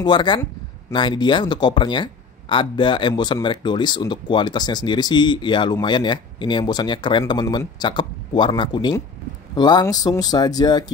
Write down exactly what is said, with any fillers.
keluarkan. Nah ini dia untuk kopernya. Ada embossan merek Dolis. Untuk kualitasnya sendiri sih ya lumayan ya. Ini embossannya keren teman-teman, cakep, warna kuning. Langsung saja kita